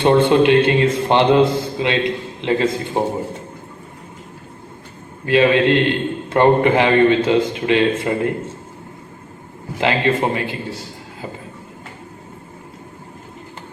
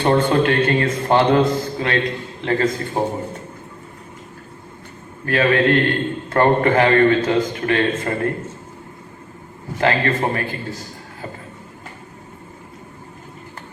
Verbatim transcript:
also taking his father's great legacy forward. We are very proud to have you with us today, Freddie. Thank you for making this happen.